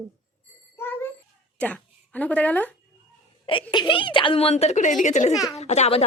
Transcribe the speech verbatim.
যা আনা কোথায় গেল? জাদু মন্তর করে এদিকে চলে এসেছে। আচ্ছা আবার